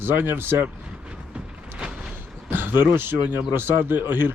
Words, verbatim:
Зайнявся вирощуванням розсади огірків.